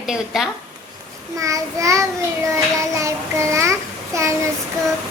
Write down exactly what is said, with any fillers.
होता. माझा व्हिडिओला लाईक करा, चॅनल